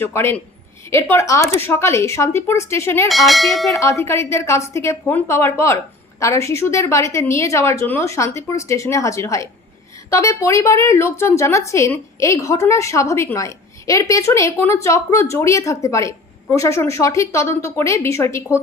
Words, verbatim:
করেন। এরপর আজ সকালে শান্তিপুর স্টেশনের আরপিএফ এর আধিকারিকদের কাছ থেকে ফোন পাওয়ার পর তারা শিশুদের বাড়িতে নিয়ে যাওয়ার জন্য শান্তিপুর স্টেশনে হাজির হয়। তবে পরিবারের লোকজন জানাচ্ছেন এই ঘটনা স্বাভাবিক নয়, এর পেছনে কোনো চক্র জড়িয়ে থাকতে পারে। প্রশাসন সঠিক তদন্ত করে বিষয়টি